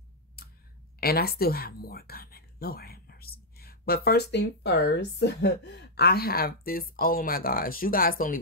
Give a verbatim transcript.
And I still have more coming. Lord have mercy. But first thing first, I have this. Oh my gosh. You guys don't even